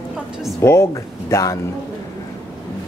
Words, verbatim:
Bogdan.